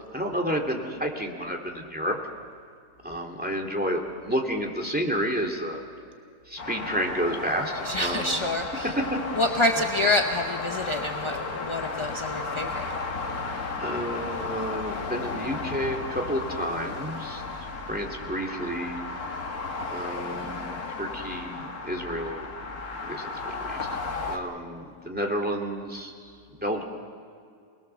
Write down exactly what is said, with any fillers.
I don't know that I've been hiking when I've been in Europe. Um, I enjoy looking at the scenery as the speed train goes past. Um, sure. What parts of Europe have you visited, and what, what of those are your favorite? Uh, been in the U K a couple of times, France briefly, um, Turkey, Israel, I guess that's Middle East, um, the Netherlands, Belgium.